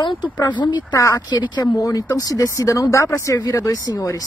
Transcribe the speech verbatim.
pronto para vomitar aquele que é morno, então se decida, não dá para servir a dois senhores.